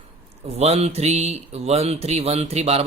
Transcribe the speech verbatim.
one three one three one three bar